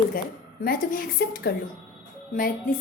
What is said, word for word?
कर मैं तुम्हें एक्सेप्ट कर लूँ, मैं इतनी